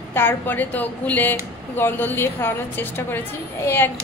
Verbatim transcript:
তারপরে তো গুলে গন্ধল দিয়ে খাওয়ানোর চেষ্টা করেছি। এই এক